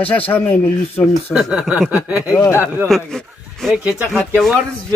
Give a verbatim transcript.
Yashashame yuz so'm yuz so'm. Ey, tabii. Ey, kecha xatga bordingiz.